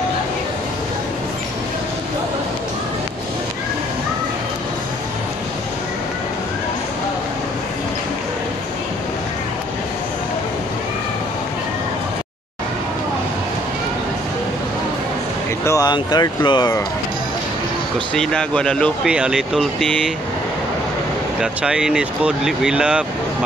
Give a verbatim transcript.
Ito ang third floor. Kusina Guadalupe, A Little Tea, the Chinese food we love.